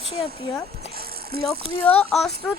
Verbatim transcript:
şey yapıyor. Blokluyor. Astro